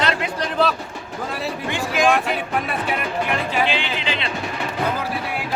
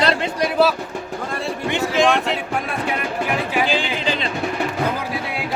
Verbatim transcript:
Bisleri box दोन हजार वीस पन्नास कॅरेट समोर त्याचे